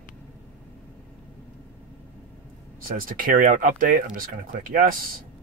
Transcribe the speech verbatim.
It says to carry out update. I'm just going to click yes.